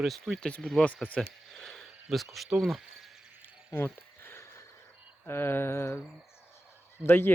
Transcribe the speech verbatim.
Користуйтесь, будь ласка, це безкоштовно. От. Е, дає